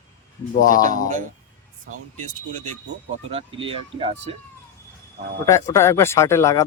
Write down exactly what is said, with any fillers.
যেটা আমরা sound test করে দেখবো কতটা ক্লিয়ারিটি আসে। ওটা ওটা একবার শার্টে লাগা